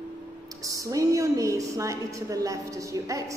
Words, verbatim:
Swing your knees slightly to the left as you exhale.